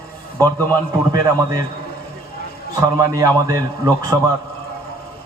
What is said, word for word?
বর্ধমান পূর্বের আমাদের সম্মানীয় আমাদের লোকসভার